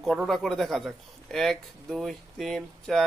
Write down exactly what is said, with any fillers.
কতটা করে দেখা যাক। এক দুই তিন চার